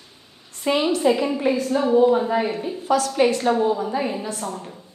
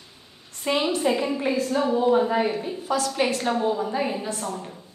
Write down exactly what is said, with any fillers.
Same second பிளேஸில் ஓ வந்தால் எப்படி, ஃபர்ஸ்ட் பிளேஸில் ஓ வந்தால் என்ன சவுண்டு?